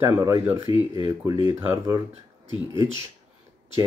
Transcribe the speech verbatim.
تعمل رايدر في كلية هارفارد تي اتش